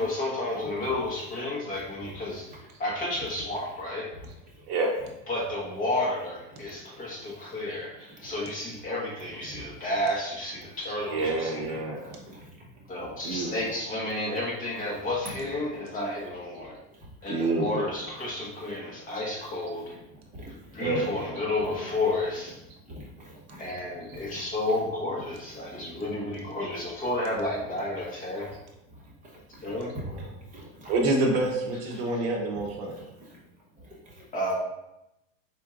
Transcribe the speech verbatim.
But sometimes in the middle of springs, like when you, because I picture a swamp, right? Yeah. But the water is crystal clear. So you see everything. You see the bass, you see the turtles, yeah, you see yeah. the, the snakes swimming, everything that was hidden is not hidden no more. And yeah. the water is crystal clear and it's ice cold, beautiful in the middle of a forest. And it's so gorgeous. Like it's really, really gorgeous. So Florida had like nine or ten. Mm-hmm. Which is the best? Which is the one you had the most fun? Uh,